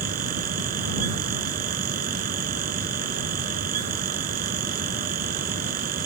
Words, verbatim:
(no speech)